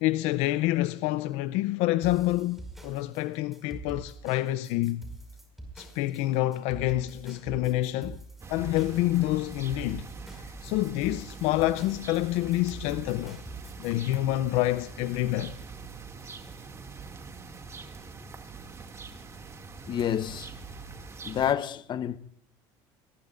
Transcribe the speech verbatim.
It's a daily responsibility. For example, respecting people's privacy, speaking out against discrimination, and helping those in need. So these small actions collectively strengthen the human rights everywhere. Yes, that's an